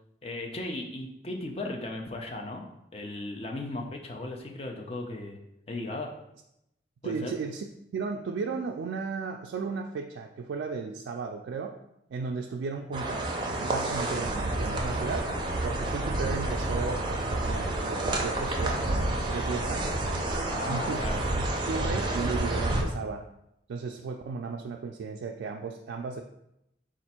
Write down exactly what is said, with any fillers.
Eh, che, ¿y, y Katy Perry también fue allá, ¿no? El- la misma fecha, o algo así creo que tocó que Lady Gaga, ¿puede Sí, ser? sí, sí, tuvieron, tuvieron una, solo una fecha, que fue la del sábado, creo, en donde estuvieron juntas exactamente igual en la misma ciudad, porque Katy Perry empezó eh, después que ellas, de diez años. Entonces, Claro. octubre y Lady Gaga empezaba. Entonces fue como nada más una coincidencia que ambos, ambas